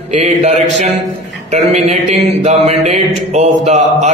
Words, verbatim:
a direction terminating the mandate of the